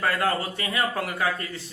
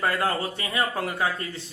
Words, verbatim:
पैदा होते हैं अपंगता की